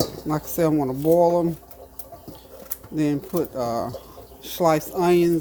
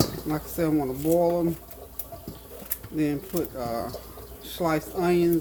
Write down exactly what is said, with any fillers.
like I said, I want to boil them. Then put uh, sliced onions